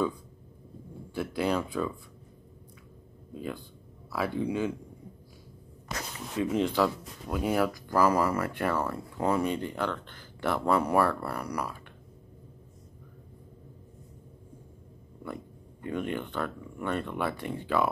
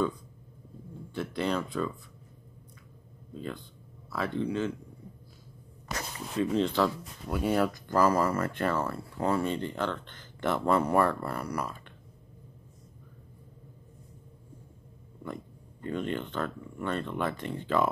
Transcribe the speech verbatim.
truth. The damn truth. Because I do need people need to stop bringing up drama on my channel and calling me the other that one word when I'm not. Like, people need to start learning to let things go.